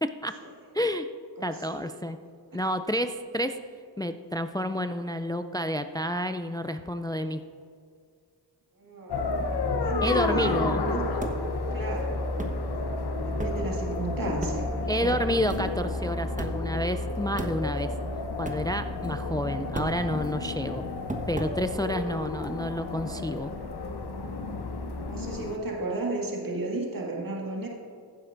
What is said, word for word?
catorce. No, tres, tres me transformo en una loca de atar y no respondo de mí. He dormido. He dormido catorce horas alguna vez, más de una vez, cuando era más joven. Ahora no, no llego, pero tres horas no, no, no lo consigo. No sé si vos te acordás de ese periodista, Bernardo Net.